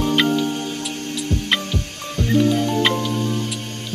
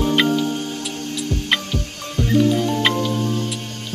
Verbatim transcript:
(no speech)